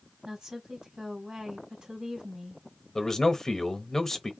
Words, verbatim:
Not simply to go away, but to leave me. There was no feel, no speech.